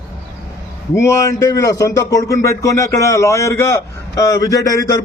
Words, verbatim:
ఊ అంటే వీళ్ళ సొంత కొడుకుని పెట్టుకొని అక్కడ లాయర్ గా విజయ్ డైరీ తరపు